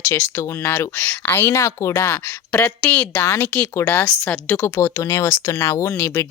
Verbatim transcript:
చేస్తూ ఉన్నారు. అయినా కూడా ప్రతి దానికి కూడా సర్దుకుపోతూనే వస్తున్నావు. నీ బిడ్డ